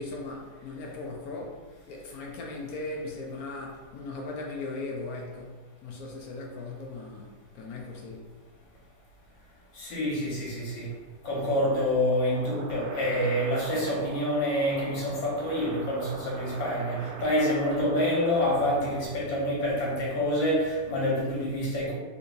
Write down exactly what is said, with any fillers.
Insomma, non è poco, e francamente mi sembra una roba da medioevo, ecco. Non so se sei d'accordo, ma per me è così. Sì, sì, sì, sì, sì, concordo in tutto. È la stessa opinione che mi sono fatto io con la Sosa di Spagna. Paese molto bello, avanti rispetto a noi per tante cose, ma dal punto di vista economico